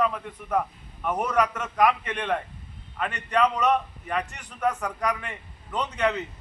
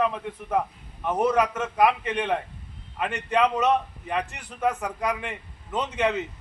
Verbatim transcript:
मध्ये सुद्धा अहोरात्र काम केलेलं आहे आणि त्यामुळे याची सुद्धा सरकारने नोंद घ्यावी।